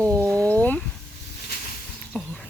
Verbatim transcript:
โอ้โห